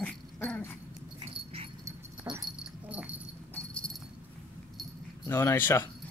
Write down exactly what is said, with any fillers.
No, nice shot.